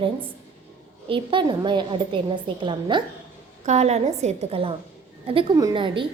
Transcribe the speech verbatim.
Friends, இப்போ நம்ம அடுத்து என்ன சேர்க்கலாம்னா காளானை சேர்த்துக்கலாம். அதுக்கு முன்னாடி